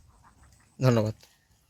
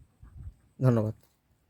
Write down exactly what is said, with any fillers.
ধন্যবাদ।